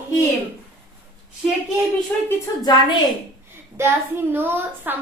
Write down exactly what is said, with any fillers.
him. সে কি এই বিষয়ে কিছু জানে? Does he know some